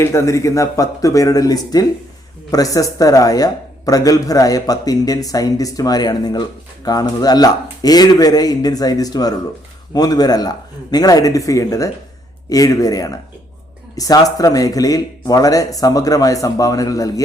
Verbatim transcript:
തന്നിരിക്കുന്ന പത്ത് പേരുടെ ലിസ്റ്റിൽ പ്രശസ്തരായ പ്രഗത്ഭരായ പത്ത് ഇന്ത്യൻ സയന്റിസ്റ്റുമാരെയാണ് നിങ്ങൾ കാണുന്നത്. അല്ല, ഏഴുപേരെ ഇന്ത്യൻ സയന്റിസ്റ്റുമാരുള്ളൂ, മൂന്ന് പേരല്ല. നിങ്ങൾ ഐഡന്റിഫൈ ചെയ്യേണ്ടത് ഏഴുപേരെയാണ്. ശാസ്ത്ര മേഖലയിൽ വളരെ സമഗ്രമായ സംഭാവനകൾ നൽകിയ